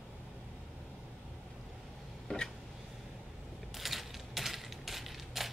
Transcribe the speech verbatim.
(no speech)